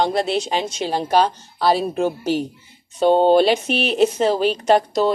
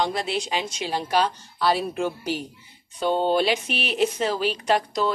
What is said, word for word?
Bangladesh and Sri Lanka are in group B. So let's see इस week तक तो